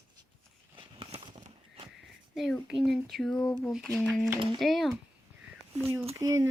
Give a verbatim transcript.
네, 여기는 듀오복이 있는데요. 뭐 여기에는